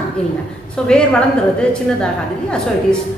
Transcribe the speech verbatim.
இல்லை. So where வளர்ந்துருது, சின்னதாகாது இல்லையா. So it is